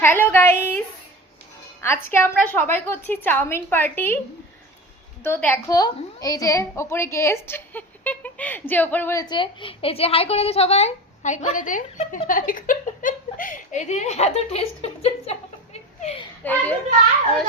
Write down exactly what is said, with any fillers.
Hello guys, আজকে আমরা সবাই করছি চাউমিন পার্টি। তো দেখো এই যে ওপরে গেস্ট, যে ওপরে বলেছে, এই যে হাই করে দে সবাই, হাই করে দে, এই যে এত টেস্ট করেছে চাউমিন। এই যে